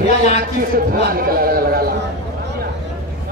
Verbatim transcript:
या आँखी से धुआं निकल लगा लगा